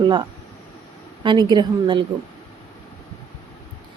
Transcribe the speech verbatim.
അനുഗ്രഹം നൽകും.